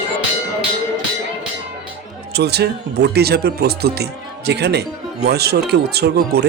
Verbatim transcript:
চলছে বটি ঝাঁপের প্রস্তুতি, যেখানে মহেশ্বরকে উৎসর্গ করে